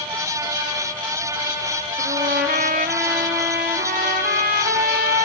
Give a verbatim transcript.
(no speech)